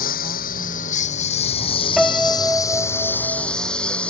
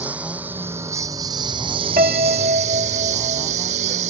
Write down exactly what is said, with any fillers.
(no speech)